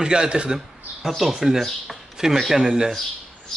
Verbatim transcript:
مش قاعد تخدم، حطوهم في في مكان